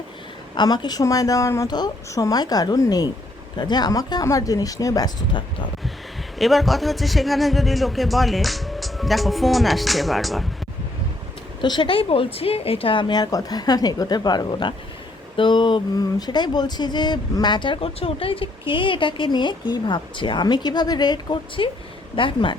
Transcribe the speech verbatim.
আমাকে সময় দেওয়ার মতো সময় কারণ নেই, কাজে আমাকে আমার জিনিস নিয়ে ব্যস্ত থাকতে হবে। এবার কথা হচ্ছে সেখানে যদি লোকে বলে দেখো ফোন আসছে বারবার, তো সেটাই বলছি, এটা আমি আর কথা এগোতে পারবো না। তো সেটাই বলছি যে ম্যাটার করছে ওটাই যে কে এটাকে নিয়ে কী ভাবছে, আমি কিভাবে রেট করছি দ্যাট ম্যাটার।